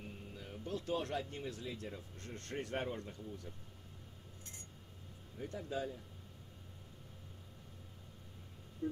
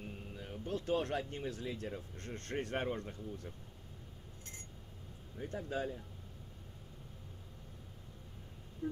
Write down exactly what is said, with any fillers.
был тоже одним из лидеров железнодорожных вузов. Ну и так далее.